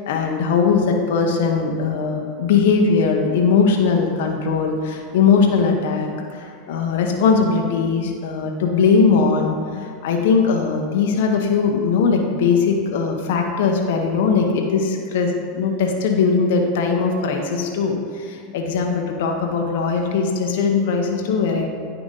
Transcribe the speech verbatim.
and how is that person uh, behavior, emotional control, emotional attack, uh, responsibilities uh, to blame on. I think uh, these are the few, you know, like basic uh, factors where, you know, like it is cres- you know, tested during the time of crisis too. Example, to talk about loyalty is tested in crisis too, where